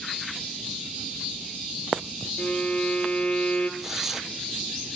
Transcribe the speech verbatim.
(no speech)